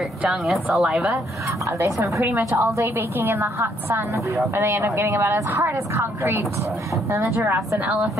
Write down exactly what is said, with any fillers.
dung and saliva. Uh, they spend pretty much all day baking in the hot sun, where they end up getting about as hard as concrete. Then the giraffes and elephants